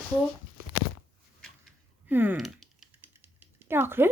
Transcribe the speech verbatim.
på... Hmm. Ja, kul.